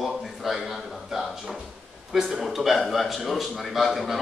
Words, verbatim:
ne trae grande vantaggio. Questo è molto bello, eh? Cioè loro sono arrivati a una